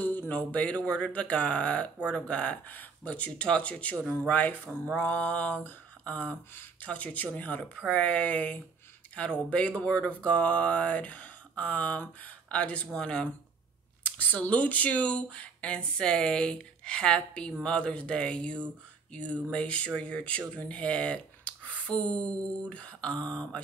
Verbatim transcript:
and obey the word of the God, word of God, but you taught your children right from wrong, um, taught your children how to pray, how to obey the word of God. Um, I just want to salute you and say happy Mother's Day. You, you made sure your children had food, um, a